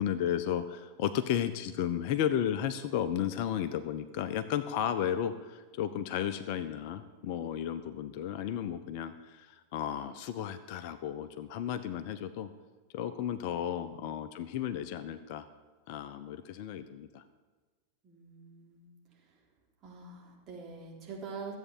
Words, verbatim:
부분에 대해서 어떻게 지금 해결을 할 수가 없는 상황이다 보니까 약간 과외로 쪼끔 자유 시간이나 뭐 이런 부분들 아니면 뭐 그냥 어 "수고했다."라고 좀 한마디만 해 줘도 쪼끔은 더 어 좀 힘을 내지 않을까 아 뭐 이렇게 생각이 듭니다. 음. 아 네. 제가